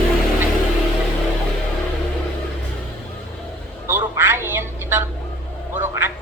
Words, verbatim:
huruf ain kita huruf ain